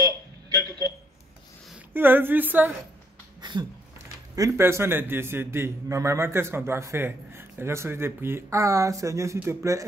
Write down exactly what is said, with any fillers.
quelques... Vous avez vu ça? Une personne est décédée. Normalement, qu'est-ce qu'on doit faire? Les gens sont de prier. Ah, Seigneur, s'il te plaît.